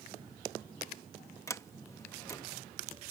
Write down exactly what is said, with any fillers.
(no speech)